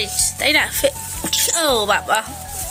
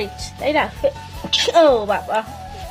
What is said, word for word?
তাই না? ও বাবা,